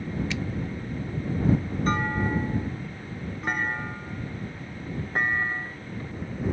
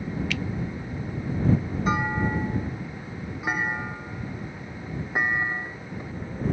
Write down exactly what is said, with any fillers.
(no speech)